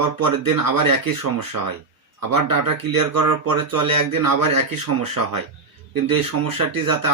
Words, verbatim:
পরের দিন আবার একই সমস্যা হয়, আবার ডাটা ক্লিয়ার করার পরে চলে একদিন, আবার একই সমস্যা হয়। কিন্তু এই সমস্যাটি যাতে